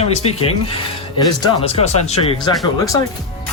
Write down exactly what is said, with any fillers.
Generally speaking, it is done. Let's go outside and show you exactly what it looks like.